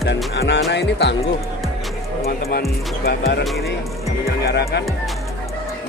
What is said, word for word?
Dan anak-anak ini tangguh, teman-teman bareng ini yang menyelenggarakan